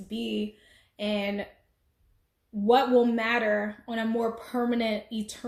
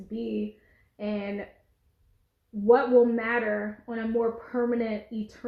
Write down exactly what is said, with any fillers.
be, and what will matter on a more permanent, eternal